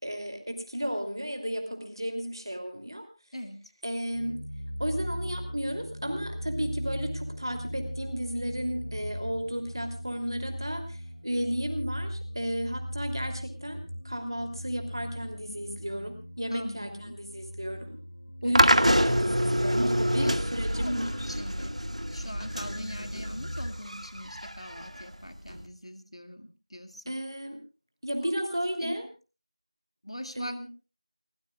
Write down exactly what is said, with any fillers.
e, etkili olmuyor ya da yapabileceğimiz bir şey olmuyor. Evet. Evet. O yüzden onu yapmıyoruz ama tabii ki böyle çok takip ettiğim dizilerin e, olduğu platformlara da üyeliğim var. E, hatta gerçekten kahvaltı yaparken dizi izliyorum, yemek Anladım. yerken dizi izliyorum, uyumadan bir sürecim var. Şu an kaldığın yerde yanlış olduğun için işte kahvaltı yaparken dizi izliyorum diyorsun. E, ya biraz öyle. Boş vakit.